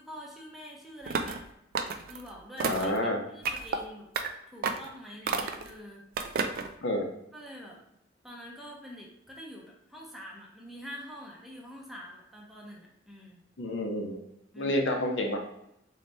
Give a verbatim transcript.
พ่อชื่อแม่ชื่ออะไรเนี่ยมีบอกด้วยว่าชื่อตัวเองถูกต้องไหมเนี่ยเออก็เลยแบบตอนนั้นก็เป็นเด็กก็ได้อยู่แบบห้องสามอ่ะมันมีห้าห้องอ่ะได้อยู่ห้องสามตอนป.หนึ่งอ่ะอืมอืมมันเรียนตามความเก่งมั้ย